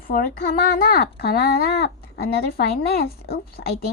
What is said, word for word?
for come on up, come on up. Another fine mess. Oops, I think